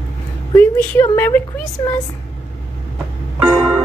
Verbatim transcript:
We wish you a Merry Christmas.